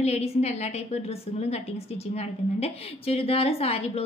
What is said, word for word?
ലേഡീസിൻ്റെ എല്ലാ type ഡ്രസ്സുകളും cutting stitching കാണിക്കുന്നുണ്ട്. Churidar, sari, blouse